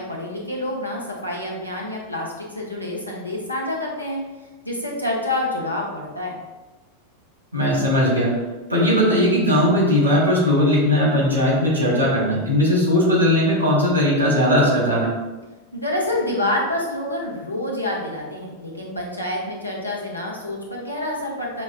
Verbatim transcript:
पढ़े लिखे लोग ना सफाई अभियान या प्लास्टिक से जुड़े संदेश साझा करते हैं, जिससे चर्चा और जुड़ाव बढ़ता है। मैं समझ गया। पर ये बताइए कि गाँव में दीवार पर स्लोगन लिखना या पंचायत में चर्चा करना, इनमें से सोच बदलने में कौन-सा तरीका ज़्यादा असरदार है? दरअसल दीवार पर स्लोगन रोज याद दिलाते हैं, लेकिन पंचायत में चर्चा से ना सोच पर गहरा असर पड़ता है।